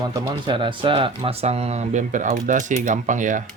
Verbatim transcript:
Teman-teman, saya rasa masang bumper Auda sih gampang ya.